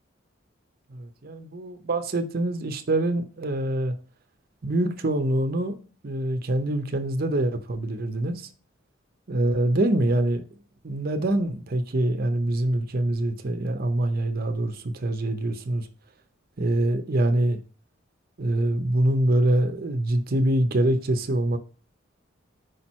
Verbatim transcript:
Evet, yani bu bahsettiğiniz işlerin e, büyük çoğunluğunu e, kendi ülkenizde de yapabilirdiniz. E, değil mi? Yani neden peki yani bizim ülkemizi te- yani Almanya'yı daha doğrusu tercih ediyorsunuz? E, yani e, bunun böyle ciddi bir gerekçesi olmak.